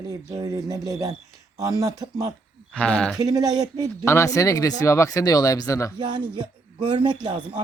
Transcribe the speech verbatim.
böyle ne bileyim ben anlatmak yani kelimeler yetmeydi. Ana sen de gidesin bak sen de yollay bizden ha. Yani görmek lazım.